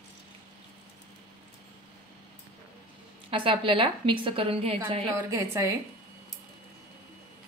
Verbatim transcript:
असं आपल्याला मिक्स करून घ्यायचं आहे. फ्लॉवर घ्यायचा आहे.